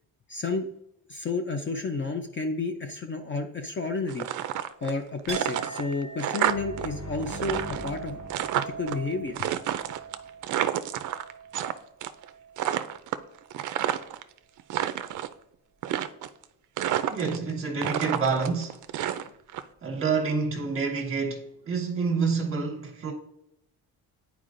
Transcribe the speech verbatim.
Some so, uh, social norms can be extra or extraordinary or oppressive, so questioning them is also a part of ethical behavior. Yes, it's a delicate balance. Uh, Learning to navigate is invisible through